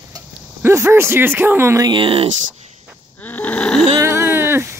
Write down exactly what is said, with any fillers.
The first year's come, oh my gosh. Uh.